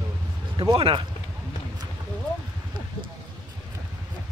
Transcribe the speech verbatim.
È buona?